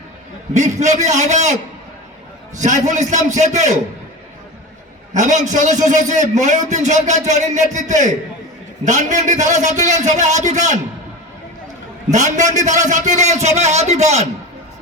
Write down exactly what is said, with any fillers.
বিপ্লবী আহ্বায়ক সাইফুল ইসলাম সেতু এবং সদস্য সচিব মহিউদ্দিন সরকার জয়ের নেতৃত্বে ধানমন্ডি থানা ছাত্রদল সবাই হাত উঠান। ধানমন্ডি থানা ছাত্রদল সবাই হাত উঠান।